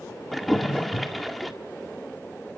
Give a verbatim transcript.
(no speech)